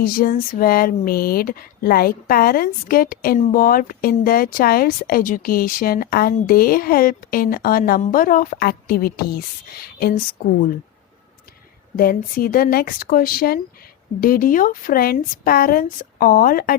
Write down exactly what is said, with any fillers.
decisions were made, like parents get involved in their child's education and they help in a number of activities in school. Then see the next question. Did your friends' parents all